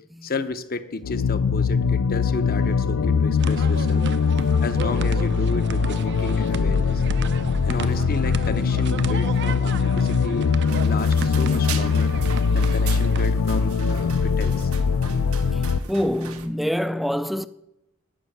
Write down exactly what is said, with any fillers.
Self respect teaches the opposite. It tells you that it's okay to express yourself as long as you do it with dignity and awareness. And honestly, like connection built from authenticity lasts so much longer than connection built from uh, pretense. Oh, there are also